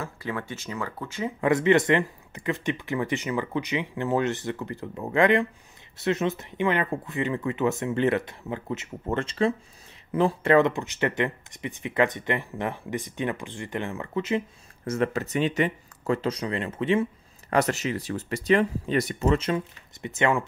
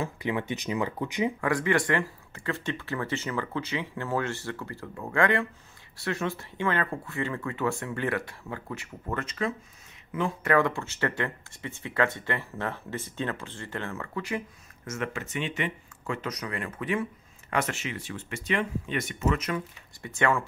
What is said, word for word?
климатични маркучи. Разбира се, такъв тип климатични маркучи не може да си закупите от България. Всъщност има няколко фирми, които асемблират маркучи по поръчка, но трябва да прочетете спецификациите на десетина производителя на маркучи, за да прецените кой точно ви е необходим. Аз реших да си го спестя и да си поръчам специално